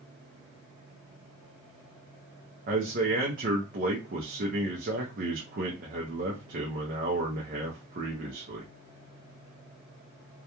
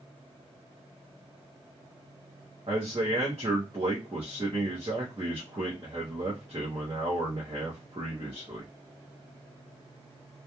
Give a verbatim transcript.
As they entered, Blake was sitting exactly as Quint had left him an hour and a half previously.